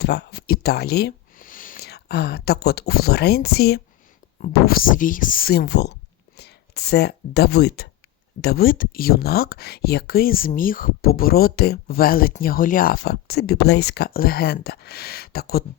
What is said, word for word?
мистецтва в Італії. Так от, у Флоренції був свій символ. Це Давид. Давид – юнак, який зміг побороти велетня Голіафа. Це біблейська легенда. Так от,